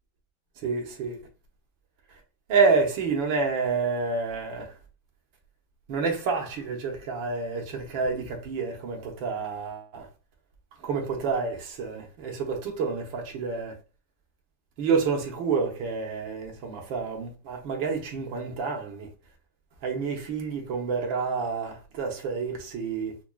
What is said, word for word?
Sì, sì. Eh sì, non è, non è facile cercare, cercare di capire come potrà, come potrà essere e soprattutto non è facile. Io sono sicuro che, insomma, fra un- ma- magari cinquanta anni ai miei figli converrà trasferirsi